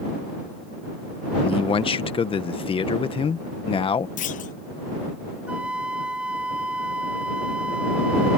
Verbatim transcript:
And he wants you to go to the theater with him now.